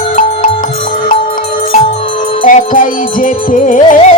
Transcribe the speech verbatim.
একাই যেতে